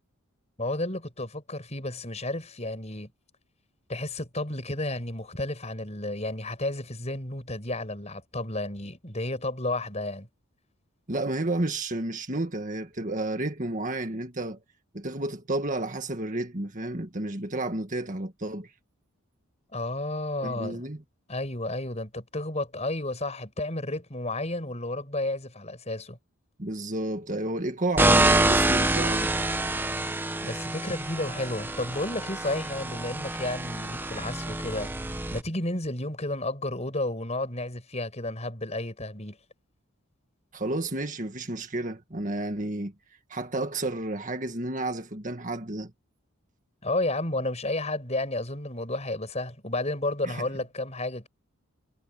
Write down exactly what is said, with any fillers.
ما هو ده اللي كنت بفكر فيه، بس مش عارف يعني. تحس الطبل كده يعني مختلف عن ال... يعني هتعزف ازاي النوتة دي على ال- على الطبلة، يعني ده هي طبلة واحدة يعني. لا، ما هي بقى مش مش نوتة، هي بتبقى ريتم معين يعني. انت بتخبط الطبلة على حسب الريتم، فاهم؟ انت مش بتلعب نوتات على الطبل. فاهم اه. قصدي؟ ايوه ايوه، ده انت بتخبط، ايوه صح، بتعمل رتم معين واللي وراك بقى يعزف على اساسه. بالظبط، ايوه، هو الايقاع يعني اسمه ايقاع. بس فكرة جديدة وحلوة. طب بقول لك ايه صحيح، يعني بما انك يعني ليك في العزف وكده، ما تيجي ننزل يوم كده نأجر أوضة ونقعد نعزف فيها كده، نهبل أي تهبيل. خلاص ماشي، مفيش مشكلة. انا يعني حتى اكسر حاجز ان انا اعزف قدام حد ده. اه يا عم، وانا مش اي حد يعني، اظن الموضوع هيبقى سهل، وبعدين برضه انا هقول لك كام حاجة.